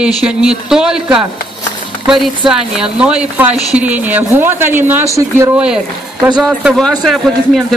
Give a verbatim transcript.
Еще не только порицание, но и поощрение. Вот они, наши герои. Пожалуйста, ваши аплодисменты.